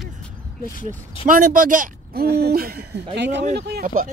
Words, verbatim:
Plus, plus. Morning po, ge. Mm. Kain ka muna, kuya. Apa.